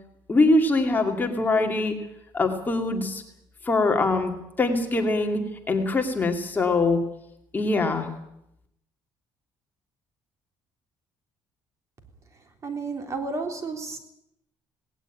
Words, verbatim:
we usually have a good variety of foods for um, Thanksgiving and Christmas, so yeah. I mean, I would also